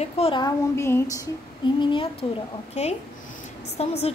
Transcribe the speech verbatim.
decorar o ambiente em miniatura, ok? Estamos